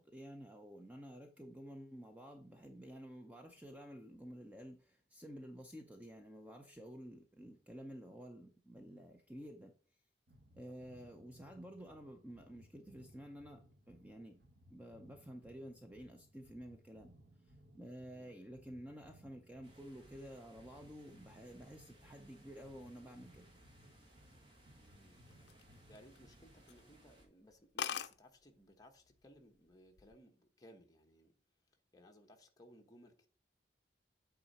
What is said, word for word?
يعني أو إن أنا أركّب جُمل مع بعض باحب يعني ما باعرفش غير أعمل الجُمل اللي هي الsimple البسيطة دي، يعني ما باعرفش أقول الكلام اللي هو ال ال الكبير ده. آآ وساعات برضه أنا ب م مشكلتي في الاستماع إن أنا ب يعني ب بافهم تقريبًا سبعين أو ستين في المِيّة من الكلام. آآ لكن إن أنا أفهم الكلام كُلّه كده على بعضه باح باحس بتحدّي كبير أوي وأنا باعمل كده. يعني أنت مشكلتك إنك أنت بس ما بتعرفش تت ما بتعرفش تتكلم كلام كامل، يعني يعني قصدي ما بتعرفش تكوّن جُمل ك